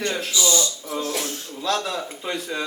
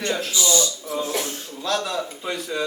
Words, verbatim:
Що влада, тобто